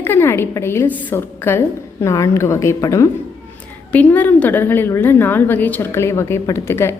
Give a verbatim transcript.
இலக்கண அடிப்படையில் சொற்கள் நான்கு வகைப்படும். பின்வரும் தொடர்களில் உள்ள நால் வகை சொற்களை வகைப்படுத்துக.